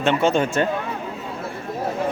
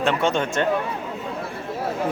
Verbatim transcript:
দাম কত হচ্ছে?